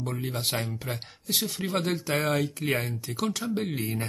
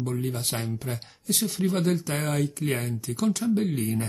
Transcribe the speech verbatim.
bolliva sempre e si offriva del tè ai clienti con ciambelline.